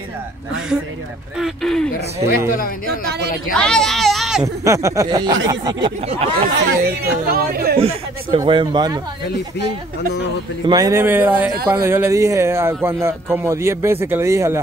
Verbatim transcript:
La, la, no, en serio. Pero sí. Esto la vendieron por la llave. ¡Ay, ay, ay! Se fue en vano. Felipín. Imagíneme cuando yo le dije, cuando como diez veces que le dije a la